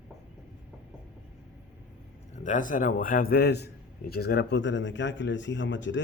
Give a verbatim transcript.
And that's how I will have this. You just gotta put that in the calculator, see how much it is.